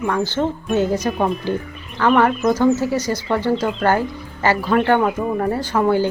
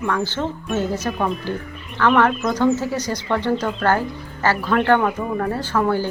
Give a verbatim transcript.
মাংস হয়ে গেছে কমপ্লিট। আমার প্রথম থেকে শেষ পর্যন্ত প্রায় এক ঘন্টা মতো উনানে সময় লেগে